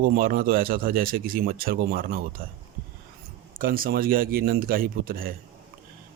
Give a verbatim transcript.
वो मारना तो ऐसा था जैसे किसी मच्छर को मारना होता है। कंस समझ गया कि नंद का ही पुत्र है।